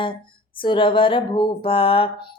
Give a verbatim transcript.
ಸುರವರ ಭೂಪ